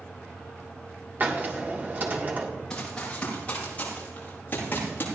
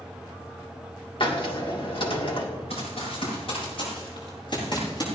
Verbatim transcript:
(no speech)